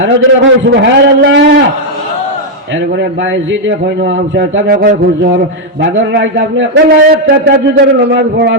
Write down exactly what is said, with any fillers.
আরো জোরে কই সুবহানাল্লাহ। এরপরে বাইজি দেখো না শয়তানে কয় হুজুর বাদর রাত আপনি কোলা একটা তাহাজ্জুদের নামাজ পড়া